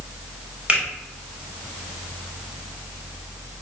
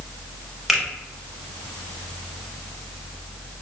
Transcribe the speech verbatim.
(no speech)